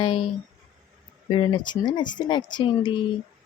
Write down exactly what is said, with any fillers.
Video నచ్చిందా? నచ్చితే like చేయండి.